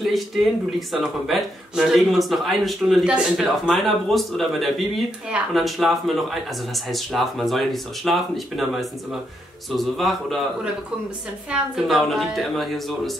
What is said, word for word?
ich den, du liegst dann noch im Bett und dann Stimmt. legen wir uns noch eine Stunde, liegt er entweder auf meiner Brust oder bei der Bibi ja. und dann schlafen wir noch ein, also was heißt schlafen, man soll ja nicht so schlafen, ich bin dann meistens immer so so wach oder... Oder wir gucken ein bisschen Fernsehen Genau, dabei. Und dann liegt er immer hier so und ist